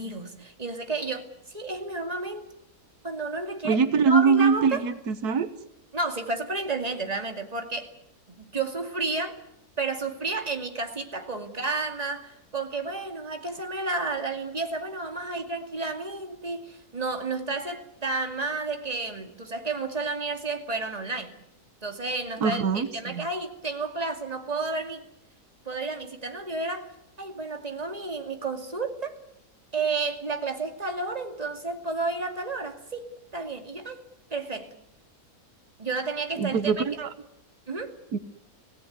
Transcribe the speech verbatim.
virus y no sé qué. Y yo, sí, es mi armamento. Cuando uno requiere... Oye, pero no es muy inteligente, ¿sabes? No, sí, fue súper inteligente realmente, porque yo sufría, pero sufría en mi casita con canas, con que, bueno, hay que hacerme la, la limpieza, bueno, vamos a ir tranquilamente. No, no está ese tema de que, tú sabes que muchas de las universidades fueron online. Entonces, no está el, el tema sí. que, ay, tengo clase, no puedo ver mi, puedo ir a mi cita. No, yo era, ay, bueno, tengo mi, mi consulta, eh, la clase es tal hora, entonces puedo ir a tal hora. Sí, está bien. Y yo, ay, perfecto. Yo no tenía que estar en tema que... Uh-huh.